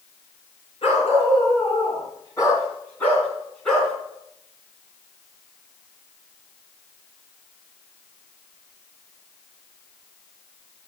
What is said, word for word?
(no speech)